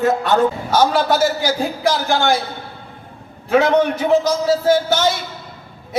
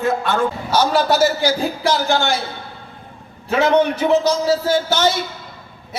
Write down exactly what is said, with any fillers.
আরো আমরা তাদেরকে ধিক্কার জানাই। তৃণমূল যুব কংগ্রেসের তাই